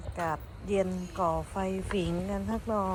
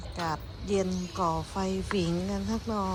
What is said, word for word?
อากาศเย็นก่อไฟฝิ่งกันสักหน่อย